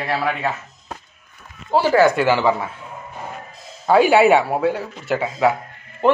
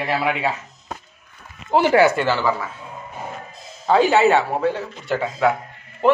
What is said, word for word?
Camera അടിക്കാം, ഒന്ന് taste ചെയ്താണ് പറഞ്ഞ. ആയില്ല ആയില്ല മൊബൈലൊക്കെ പിടിച്ചോട്ടെ. ഇതാ